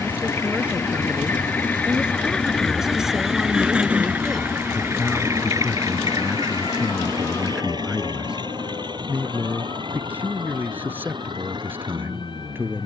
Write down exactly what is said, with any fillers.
for commercial property and was advertised for sale on May twenty-fifth. The crowd persisted after returning to the National Idol list made Laurel peculiarly susceptible at this time to